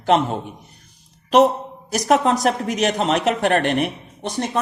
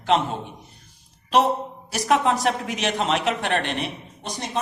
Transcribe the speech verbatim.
कम होगी। तो इसका कॉन्सेप्ट भी दिया था माइकल फैराडे ने। उसने